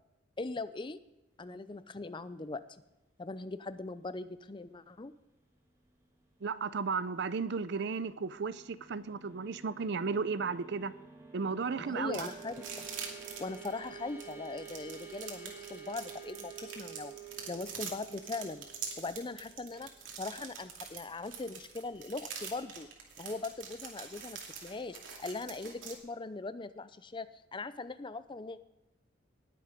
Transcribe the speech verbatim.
الا وايه انا لازم اتخانق معاهم دلوقتي. طب انا هنجيب حد من بره يجي يتخانق معاهم؟ لا طبعا، وبعدين دول جيرانك وفي وشك، فانت ما تضمنيش ممكن يعملوا ايه بعد كده. الموضوع رخم قوي. انا خايفه، وانا صراحه خايفه. لا الرجاله لو مسكوا لبعض طب ايه موقفنا لو لو مسكوا لبعض فعلا؟ وبعدين انا حاسه ان انا صراحه انا يعني عملت المشكله لاختي برضو، ما هو برضو جوزها ما جوزها ما سكتلهاش، قال لها انا قايل لك مية مره ان الواد ما يطلعش الشارع. انا عارفه ان احنا غلطه مننا